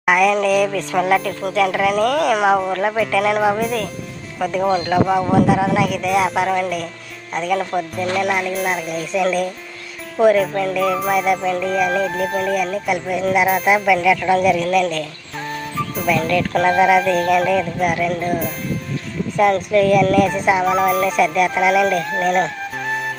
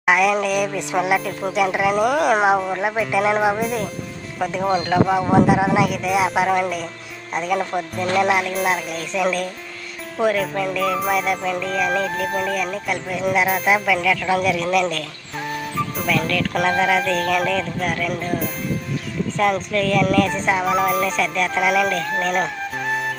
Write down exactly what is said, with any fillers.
అండి బిస్మిల్లా టిఫు సెంటర్ అని మా ఊర్లో పెట్టానండి బాబు. ఇది కొద్దిగా ఒంట్లో బాగుపోయిన తర్వాత నాకు ఇదే వ్యాపారం అండి. అందుకని పొద్దున్నే నాలుగున్నరకు లేచండి పూరి పిండి మైదా పిండి అన్నీ ఇడ్లీ పిండి అన్నీ కలిపేసిన తర్వాత బండి ఎట్టడం జరిగిందండి. బండి పెట్టుకున్న తర్వాత ఇవ్వండి ఇది రెండు సంచులు ఇవన్నీ వేసి సామాను అన్నీ సర్దేస్తున్నానండి నేను.